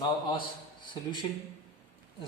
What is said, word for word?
Now our solution